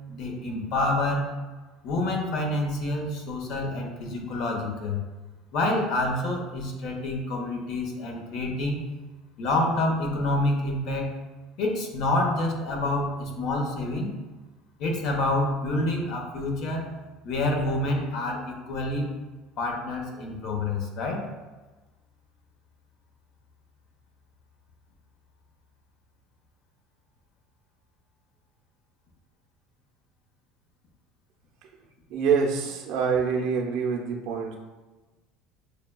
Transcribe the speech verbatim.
They empower women financial, social and physiological, while also strengthening communities and creating long-term economic impact. It's not just about small saving, it's about building a future where women are equally partners in progress, right? Yes, I really agree with the point.